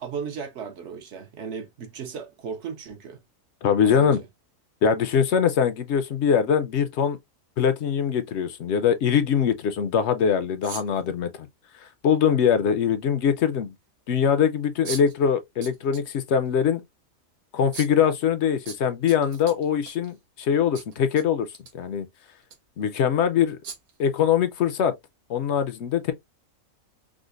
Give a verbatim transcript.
abanacaklardır o işe. Yani bütçesi korkunç çünkü Tabii canım. bence. Ya düşünsene sen gidiyorsun bir yerden bir ton platinyum getiriyorsun ya da iridyum getiriyorsun. Daha değerli, daha nadir metal. Bulduğun bir yerde iridyum getirdin. Dünyadaki bütün elektro elektronik sistemlerin konfigürasyonu değişir. Sen bir anda o işin şeyi olursun, tekeli olursun. Yani mükemmel bir ekonomik fırsat. Onun haricinde tek